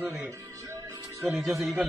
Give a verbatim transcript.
这里，这里就是一个。